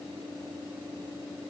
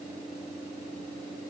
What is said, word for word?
(no speech)